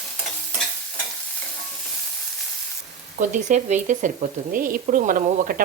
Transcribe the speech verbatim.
కొద్దిసేపు వేయితే సరిపోతుంది. ఇప్పుడు మనము ఒక